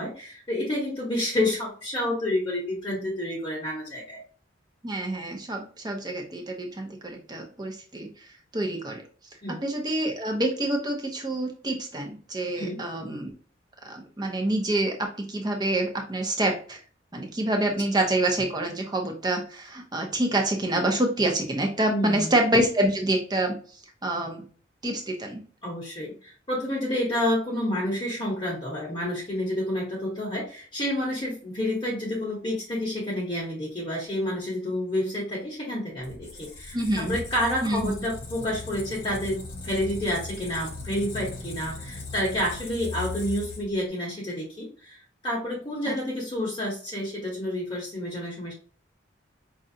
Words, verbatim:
হয়। তো এটা কিন্তু বেশ সমস্যাও তৈরি করে, বিভ্রান্তি তৈরি করে নানা জায়গায়। হ্যাঁ, হ্যাঁ। সব, সব জায়গাতেই এটা বিভ্রান্তিকর একটা পরিস্থিতি তৈরি করে। হুম, আপনি যদি আ ব্যক্তিগত কিছু টিপস দেন যে হুম, আম আ মানে নিজে আপনি কিভাবে আপনার স্টেপ মানে কিভাবে আপনি জি। যাচাই-বাছাই করেন যে খবরটা আ ঠিক আছে কিনা বা সত্যি আছে কিনা? একটা হুম, মানে হুম। স্টেপ বাই স্টেপ যদি একটা আম টিপস দিতেন। অবশ্যই। প্রথম এ যদি এটা কোনো মানুষের সংক্রান্ত হয়, মানুষকে নিয়ে যদি কোনো একটা তথ্য হয়, সেই মানুষের ভেরিফাইড যদি কোনো পেজ থাকে সেখানে গিয়ে আমি দেখি বা সেই মানুষের যদি কোনো ওয়েবসাইট থাকে সেখান থেকে আমি দেখি। হুম, হুম। তারপরে কারা হুম, হুম। খবরটা প্রকাশ করেছে তাদের ভ্যালিডিটি আছে কিনা, ভেরিফাইড কিনা, তারা কি আসলেই আদৌ নিউজ মিডিয়া কিনা সেটা দেখি। তারপরে কোন জায়গা আচ্ছা। থেকে সোর্স আসছে সেটার জন্য রিভার্স ইমেজ অনেক সময়